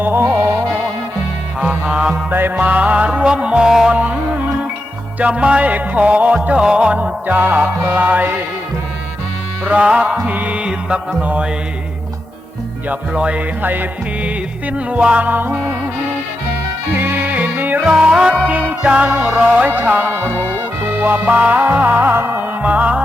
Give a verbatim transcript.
ถ้าหากได้มาร่วมมนจะไม่ขอจรจากไกลรักพี่สักหน่อยอย่าปล่อยให้พี่สิ้นหวังพี่นี่รักจริงจังร้อยช่างรู้ตัวบ้างมา